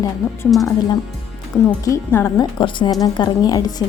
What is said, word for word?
ഉണ്ടായിരുന്നു. ചുമ്മാ അതെല്ലാം നോക്കി നടന്ന് കുറച്ച് നേരം കറങ്ങി അടിച്ച്